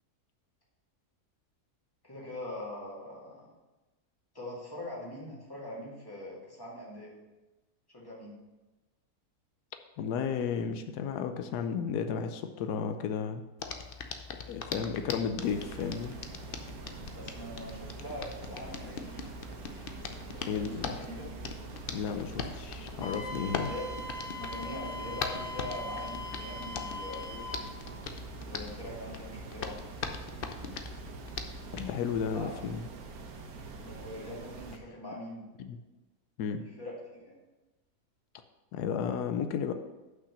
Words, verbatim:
كده كده. طب هتتفرج على مين هتتفرج على مين في كأس العالم للأندية؟ تشجع مين؟ والله مش متابع أوي كأس العالم للأندية ده، بحسه بطولة كده، فاهم، إكرام الضيف، فاهمني. بس ما شكلها كأس العالم حاجة جديدة. إيه ال- شفتها قبل كده؟ لا ما شفتش، عرفني. هي مجاميع هي بقى بتلاقي معاهم بلينجهام وروبرتسون وفرق تانية مش فاكرها. طب ده حلو ده في. وريال مدريد مش واخد معاه مين. في مم. فرق كتير يعني. هيبقى ممكن يبقى